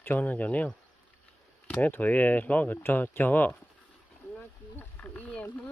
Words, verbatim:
cho nó cho neo cái thổi lo cái cho cho